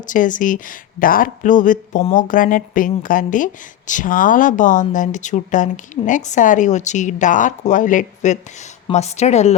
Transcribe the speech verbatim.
వచ్చేసి dark blue with pomegranate pink అండి, చాలా బాగుందండి చూడటానికి. నెక్స్ట్ శారీ వచ్చి dark violet with mustard yellow